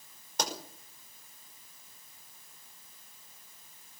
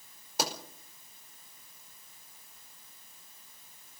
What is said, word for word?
(no speech)